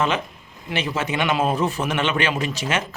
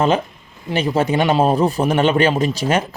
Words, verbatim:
அதனால் இன்றைக்கி பார்த்திங்கன்னா நம்ம ரூஃப் வந்து நல்லபடியாக முடிஞ்சுங்க.